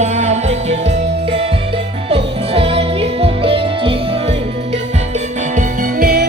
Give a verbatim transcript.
ไม่เก่งต้องใช้ที่ผมเป็นจีบให้มี